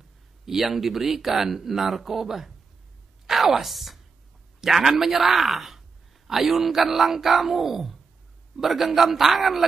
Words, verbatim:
yang diberikan narkoba. Awas, jangan menyerah. Ayunkan langkahmu, bergenggam tangan